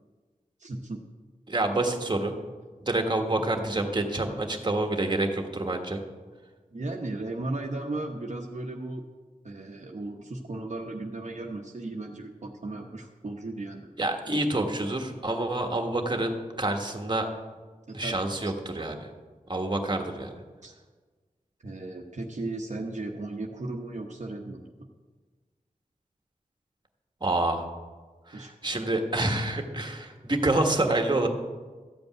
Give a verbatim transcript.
Ya basit soru. Direkt Abubakar diyeceğim. Geçeceğim. Açıklama bile gerek yoktur bence. Yani Reyman Aydam'a biraz böyle bu e, olumsuz konularla gündeme gelmese iyi, bence bir patlama yapmış futbolcuydu yani. Ya iyi topçudur ama Abubakar'ın karşısında E, şansı tartışmasız. yoktur yani. Abubakar'dır yani. E, peki sence Onyekuru mu yoksa Redmond mu? Aa. Hiç. Şimdi bir Galatasaraylı